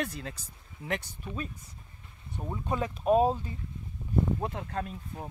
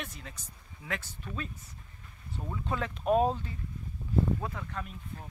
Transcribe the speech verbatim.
busy next next two weeks. So we'll collect all the water coming from